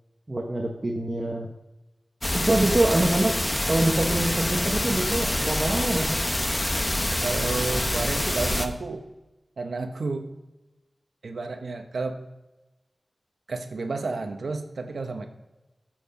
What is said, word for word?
buat ngadepinnya. Itu itu anak-anak kalau bisa pinter itu itu mau mau ya. Kalau kemarin sih kalau aku karena aku ibaratnya kalau kasih kebebasan terus tapi kalau sama